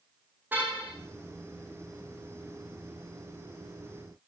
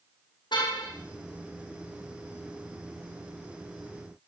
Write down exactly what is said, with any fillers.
(no speech)